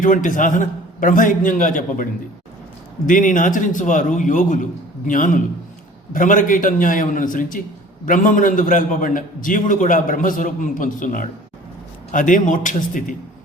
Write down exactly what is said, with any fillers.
ఇటువంటి సాధన బ్రహ్మయజ్ఞంగా చెప్పబడింది. దీనిని ఆచరించువారు యోగులు, జ్ఞానులు. భ్రమరకీట న్యాయమును అనుసరించి బ్రహ్మమునందు వ్రాల్పబడిన జీవుడు కూడా బ్రహ్మస్వరూపం పొందుతున్నాడు. అదే మోక్షస్థితి.